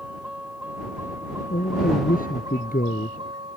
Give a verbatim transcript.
Oh, I wish I could go.